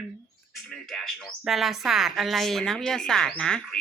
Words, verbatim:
ดาราศาสตร์อะไรนักวิทยาศาสตร์นะ